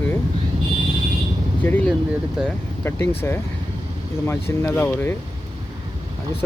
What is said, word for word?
செடியிலேருந்து எடுத்த கட்டிங்ஸை இது மாதிரி சின்னதாக ஒரு